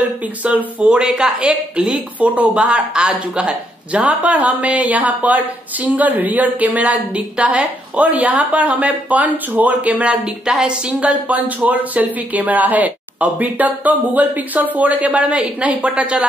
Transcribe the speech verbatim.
Pixel four ए का एक leak photo बाहर आ चुका है, जहां पर हमें यहाँ पर सिंगल रियर कैमरा दिखता है और यहाँ पर हमें पंच होल कैमरा दिखता है, single punch hole selfie camera है। अभी तक तो गूगल पिक्सल फोर ए के बारे में इतना ही पता चला।